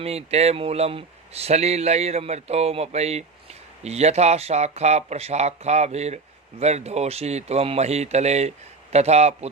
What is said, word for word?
ते मूलम सलिलैर्मृतोमपि यथा शाखा प्रशाखाभिर्वर्धोषि त्वं महीतले तथा